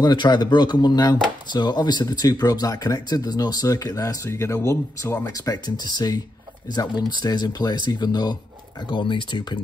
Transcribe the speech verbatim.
I'm going to try the broken one now. So obviously the two probes aren't connected, there's no circuit there, so you get a one. So what I'm expecting to see is that one stays in place even though I go on these two pins.